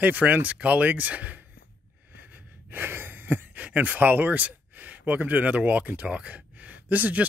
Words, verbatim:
Hey friends, colleagues, and followers, welcome to another Walk and Talk. This is just